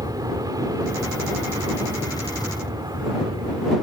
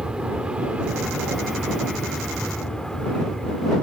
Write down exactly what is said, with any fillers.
(no speech)